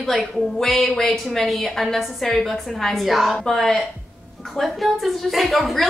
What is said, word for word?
like way way too many unnecessary books in high school, yeah. but Cliff Notes is just like a really